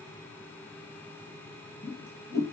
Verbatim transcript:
(no speech)